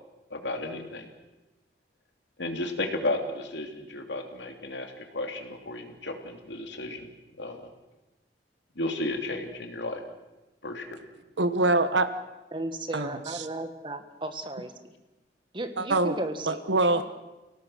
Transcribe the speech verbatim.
about anything. And just think about the decisions you're about to make and ask a question before you jump into the decision. Um, you'll see a change in your life, for sure. Well, I... And Sarah, uh, I love that. Oh, sorry. You, you uh, can go. Well,